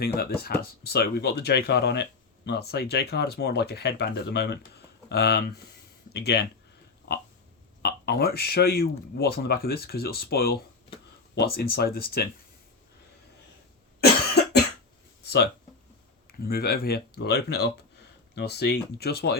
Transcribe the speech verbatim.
thing that this has. So we've got the J card on it. Well, I'll say J card is more like a headband at the moment. Um, again, I, I, I won't show you what's on the back of this because it'll spoil what's inside this tin. So, move it over here. We'll open it up and we'll see just what